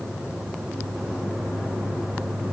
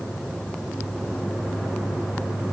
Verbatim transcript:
(no speech)